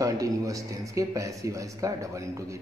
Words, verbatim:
continuous tense के passive voice का double interrogative